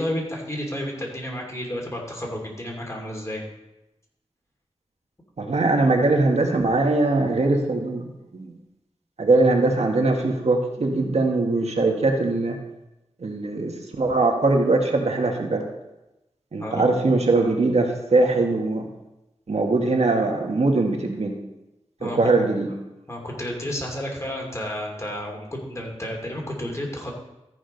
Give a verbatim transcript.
طيب انت احكي لي، طيب انت الدنيا معاك ايه دلوقتي بعد التخرج؟ الدنيا معاك عامله ازاي؟ والله أنا مجال الهندسة معايا غير الصيدلة. مجال الهندسة عندنا فيه فروع كتير جدا، وشركات ال- الاستثمار العقاري دلوقتي شد حيلها في البلد. أنت اه. عارف في مشاريع جديدة في الساحل و- وموجود هنا مدن بتتبني في اه كنت القاهرة الجديدة. اه كنت كنت لسه هسألك فعلا. انت انت كنت انت, انت تقريبا كنت قلت لي